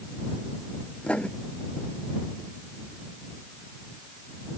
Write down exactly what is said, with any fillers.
(no speech)